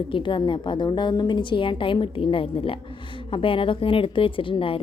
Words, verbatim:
ഇറക്കിയിട്ട് വന്നത്. അപ്പോൾ അതുകൊണ്ട് അതൊന്നും പിന്നെ ചെയ്യാൻ ടൈം കിട്ടിയിട്ടുണ്ടായിരുന്നില്ല. അപ്പോൾ ഞാനതൊക്കെ ഇങ്ങനെ എടുത്ത് വെച്ചിട്ടുണ്ടായിരുന്നു.